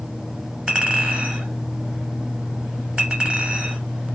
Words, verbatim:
(no speech)